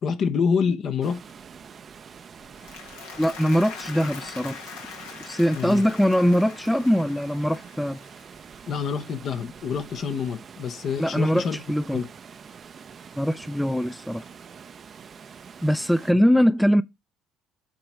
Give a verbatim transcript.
رحت البلو هول لما رحت؟ لا انا ما رحتش دهب الصراحه. بس انت مم. قصدك ما ما رحتش شرم ولا لما رحت دهب؟ لا انا رحت الدهب ورحت شرم مره، بس لا مش انا ما رحت شرم رحتش بلو هول، خالص. ما رحتش بلو هول الصراحه. بس خلينا نتكلم